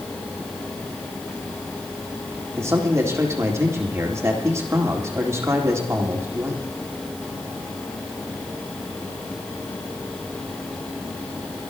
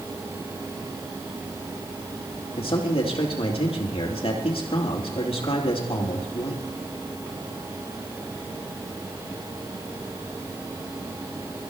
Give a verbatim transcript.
And something that strikes my attention here is that these frogs are described as almost white.